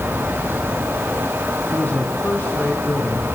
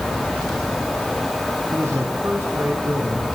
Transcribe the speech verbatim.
It was the first right building.